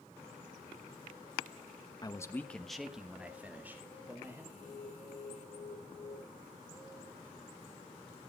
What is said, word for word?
I was weak and shaking when I finished, but my head